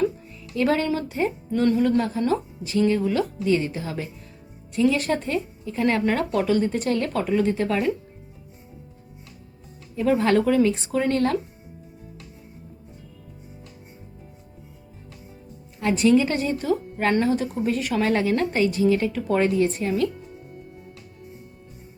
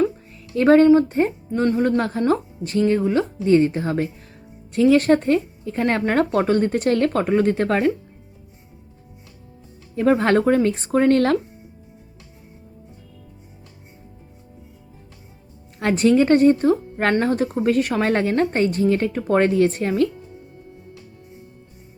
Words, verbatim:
এবার এর মধ্যে নুন হলুদ মাখানো ঝিঙেগুলো দিয়ে দিতে হবে। ঝিঙের সাথে এখানে আপনারা পটল দিতে চাইলে পটলও দিতে পারেন। এবার ভালো করে মিক্স করে নিলাম। আর ঝিঙেটা যেহেতু রান্না হতে খুব বেশি সময় লাগে না, তাই ঝিঙেটা একটু পরে দিয়েছি আমি।